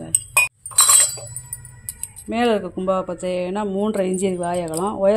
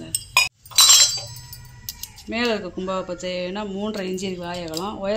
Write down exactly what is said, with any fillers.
மேலே இருக்க கும்பாவை பச்சைன்னா மூன்றரை இன்ச்சு வாயகலாம்.